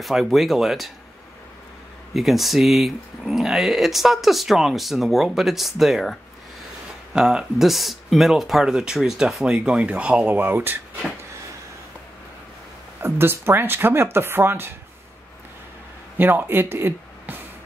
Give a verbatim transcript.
If I wiggle it, you can see it's not the strongest in the world, but it's there. Uh, this middle part of the tree is definitely going to hollow out. This branch coming up the front, you know, it, it